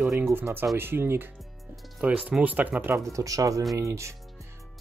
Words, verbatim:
o-ringów na cały silnik. To jest mus, tak naprawdę to trzeba wymienić.